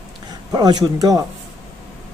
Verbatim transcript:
พระอรชุนก็